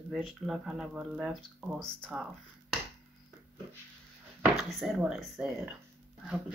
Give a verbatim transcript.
bitch like I never left Osthoff. I said what I said. I hope